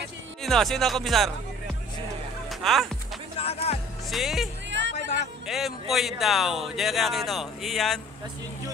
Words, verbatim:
Sino? Sino komisar? Ha? Si? M. Poy daw. Diyan kaya kito. Iyan.